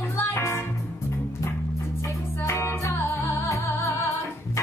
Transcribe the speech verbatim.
light to take us out of the dark.